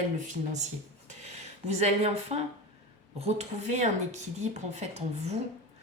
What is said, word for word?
le financier. Vous allez enfin retrouver un équilibre en fait en vous,